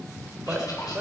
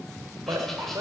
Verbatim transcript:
But